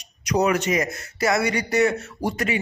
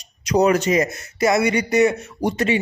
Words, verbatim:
છોડ છે તે આવી રીતે ઉતરી